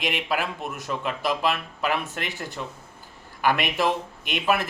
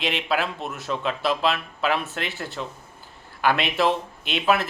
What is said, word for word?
વગેરે પરમ પુરુષો કરતાં પણ પરમ શ્રેષ્ઠ છો. અમે તો એ પણ